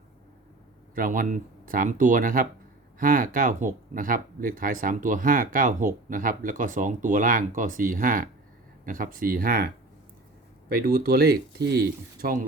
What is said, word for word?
รางวัลสามตัวนะครับห้าเก้าหกนะครับเลขท้ายสามตัวห้าเก้าหกนะครับแล้วก็สองตัวล่างก็สี่ห้านะครับสี่ห้าไปดูตัวเลขที่ช่อง